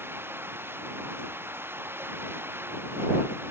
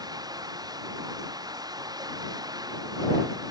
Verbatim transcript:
(no speech)